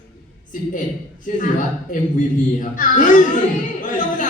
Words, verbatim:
สิบเอ็ดชื่อสิว่า เอ็ม วี พี ครับเฮ้ย